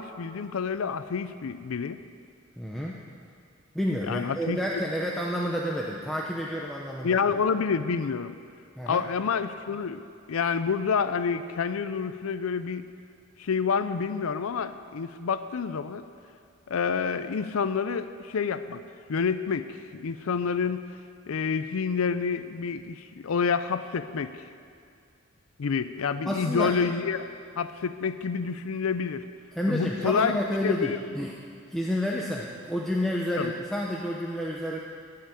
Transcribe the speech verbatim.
bildiğim kadarıyla ateist bir biri. Hı hı. Bilmiyorum. Yani yani ateist... derken evet anlamında demedim. Takip ediyorum anlamında. Yani olabilir, bilmiyorum. Hı hı. Ama şunu, yani burada hani kendi duruşuna göre bir şey var mı bilmiyorum ama baktığın zaman e, insanları şey yapmak, yönetmek, insanların e, zihinlerini bir olaya hapsetmek gibi, yani bir aslında, ideolojiye hapsetmek gibi düşünülebilir. Emre'ciğim tam olarak öyle değil. İzin verirsen o cümle üzerinde, sadece o cümle üzerinde